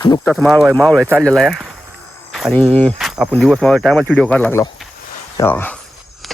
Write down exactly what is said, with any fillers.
नुकताच मावळ मावळ चाललेला आहे आणि आपण दिवस मावळ टायमाला व्हिडिओ काढ लागलो.